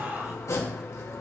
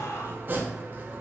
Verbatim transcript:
(no speech)